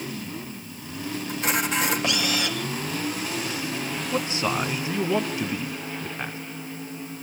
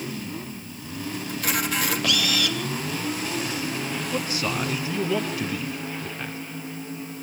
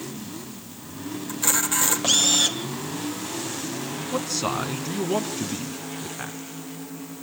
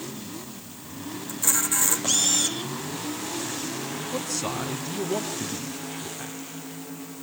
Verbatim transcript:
What size do you want to be?